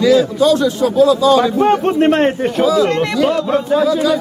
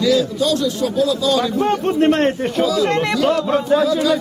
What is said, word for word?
Ні, то вже що було, то... Так ви тут не маєте що було. сто процентів